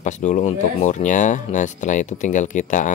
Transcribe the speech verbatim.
Pas dulu untuk murnya. Nah setelah itu tinggal kita